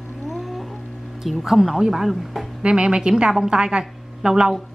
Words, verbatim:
Chịu không nổi với bà luôn. Đây mẹ mẹ kiểm tra bông tai coi. Lâu lâu